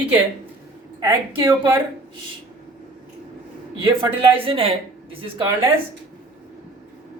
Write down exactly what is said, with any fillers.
ठीक है। एग के ऊपर ये फर्टिलाइजेशन है, दिस इज कॉल्ड एज